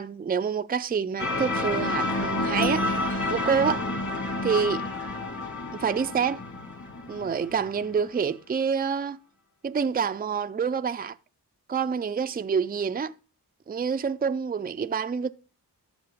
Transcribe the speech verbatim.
Nếu mà một ca sĩ mà thực sự hát hay á, vocal á, thì phải đi xem mới cảm nhận được hết cái cái tình cảm mà họ đưa vào bài hát. Còn mà những ca sĩ biểu diễn á như Sơn Tùng với mấy cái bạn mình